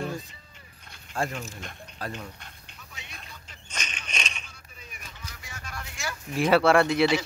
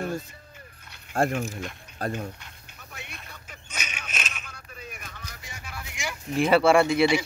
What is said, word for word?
आज आज बिहा करा दीजिए देखिए।